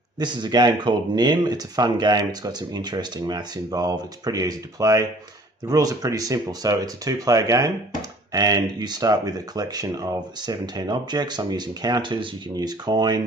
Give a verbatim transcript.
This is a game called N I M. It's a fun game. It's got some interesting maths involved. It's pretty easy to play. The rules are pretty simple. So it's a two-player game, and you start with a collection of seventeen objects. I'm using counters. You can use coins.